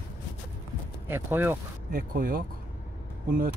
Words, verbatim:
Eko yok. Eko yok. Bunu